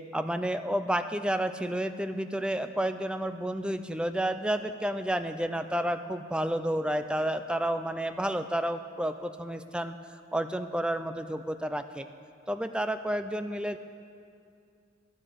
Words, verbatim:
আ মানে ও বাকি যারা ছিল এদের ভিতরে কয়েকজন আমার বন্ধুই ছিল যা যাদেরকে আমি জানি যে না তারা খুব ভালো দৌড়ায়। তারা তারাও মানে ভালো তারাও প্র প্রথম স্থান অর্জন করার মতো যোগ্যতা রাখে। তবে তারা কয়েকজন মিলে